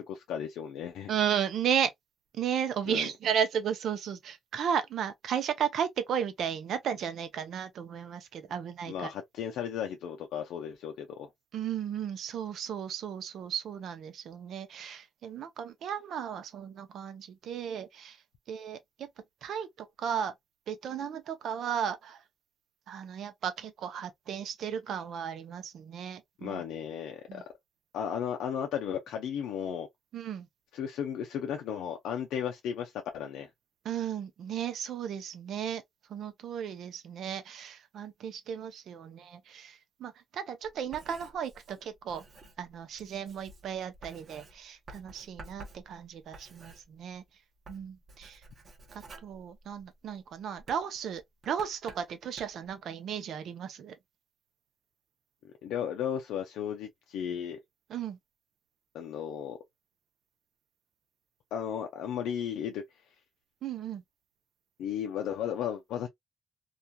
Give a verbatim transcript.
過ごすかでしょうね。うん、ね。ね、怯えうん。ながら過ごそうそう。か、まあ、会社から帰ってこいみたいになったんじゃないかなと思いますけど、危ないまあ、から。発見されてた人とかはそうでしょうけど。うんうん、そうそうそうそう、そうなんですよね。で、なんかミャンマーはそんな感じで、で、やっぱタイとかベトナムとかは、あの、やっぱ結構発展してる感はありますね。まあね、うん、ああの、あの辺りは仮にも、うん。すす少なくとも安定はしていましたからね。うん、ね、そうですね。その通りですね。安定してますよね。まあ、ただちょっと田舎の方行くと結構、あの、自然もいっぱいあったりで楽しいなって感じがしますね。うん。あと、なんだ、何かな、ラオス、ラオスとかってトシヤさんなんかイメージあります？ララオスは正直、うん。あの、あの、あんまり、えっと、うんうん。いい、まだまだまだ、まだ